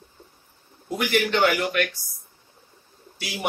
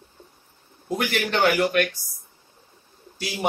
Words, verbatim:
who will change the value of x, t